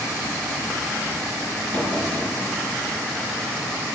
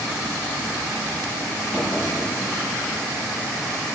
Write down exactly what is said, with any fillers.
(no speech)